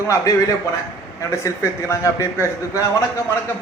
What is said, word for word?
அப்படியே வெளியே போனேன், என்னோட செல்ஃபி எடுத்துக்கினாங்க, அப்படியே பேசிட்டு வணக்கம் வணக்கம்